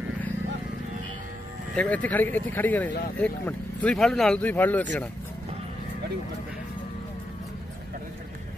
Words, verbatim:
एक इतनी खड़ी इतनी खड़ी करें एक मिनट तुम फड़ लो नाल तुम फड़ लो एक जना